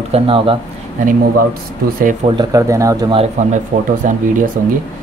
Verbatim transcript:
करना होगा, यानी move out to save folder कर देना है और जो हमारे फ़ोन में फ़ोटोज़ एंड वीडियोस होंगी